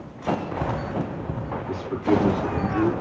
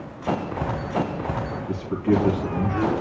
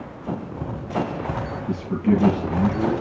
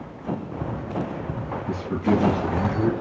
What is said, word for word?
Is forgiveness an injury?